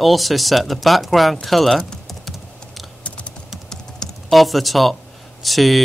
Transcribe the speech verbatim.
also set the background colour of the top to